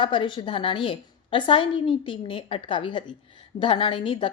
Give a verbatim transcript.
પરેશ ધાનાણીએ એસઆઈટીની ટીમને અટકાવી હતી. ધાનાણીની